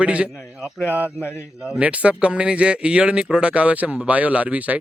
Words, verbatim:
પડી છે આપણે આ મારી નેટસપ કંપનીની જે ઈયળની પ્રોડક્ટ આવે છે બાયો લાર્વિસાઇડ,